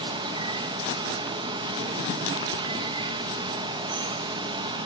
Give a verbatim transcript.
(no speech)